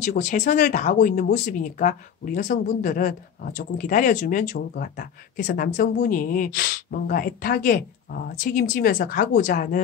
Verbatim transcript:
지고 최선을 다하고 있는 모습이니까 우리 여성분들은 어, 조금 기다려주면 좋을 것 같다. 그래서 남성분이 뭔가 애타게 어, 책임지면서 가고자 하는